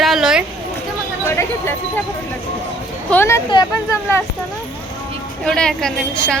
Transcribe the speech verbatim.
आलोय हो ना, ते पण जमलं असतं ना एवढं एका निमिषात.